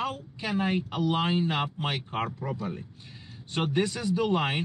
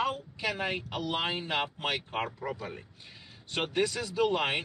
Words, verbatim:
How can I line up my car properly? So this is the line